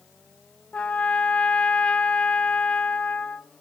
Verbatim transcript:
(no speech)